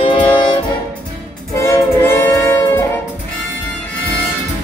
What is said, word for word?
(no speech)